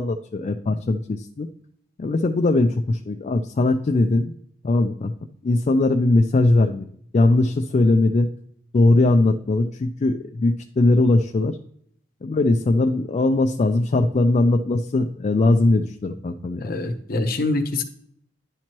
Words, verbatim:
anlatıyor e, parçanın içerisinde. Ya mesela bu da benim çok hoşuma gidiyor. Abi sanatçı dedin, tamam mı kanka? İnsanlara bir mesaj vermeli. Yanlışı söylemeli, doğruyu anlatmalı. Çünkü büyük kitlelere ulaşıyorlar. Ya böyle insanların olması lazım. Şarkılarını anlatması e, lazım diye düşünüyorum kankam yani. Evet, yani şimdiki